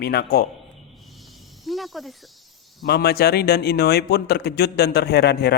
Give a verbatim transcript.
Minako. Minako desu. Mama Chari dan Inoue pun terkejut dan terheran-heran.